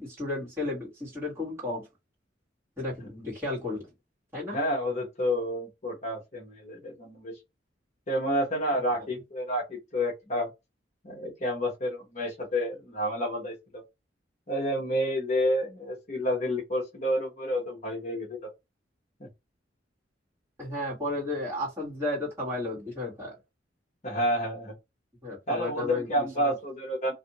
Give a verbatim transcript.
Student syllabus student খুব কম, এটা খেয়াল করলে তাই না? হ্যাঁ, ওদের তো কোটা আছে মেয়েদের জন্য বেশি। যেমন আছে না রাকিব, রাকিব তো একটা ক্যাম্পাসের মেয়ের সাথে ঝামেলা বাঁধাইছিল, মেয়ে যে চিল্লাচিল্লি করছিল ওর উপরে, ও তো ভয় পেয়ে গেছিল। হ্যাঁ, পরে যে আসাদ যায় তো থামাইলো বিষয়টা। হ্যাঁ হ্যাঁ, ওদের ক্যাম্পাস ওদের